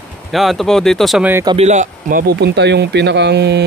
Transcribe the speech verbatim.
Yan, ito po dito sa may kabila mapupunta yung pinakang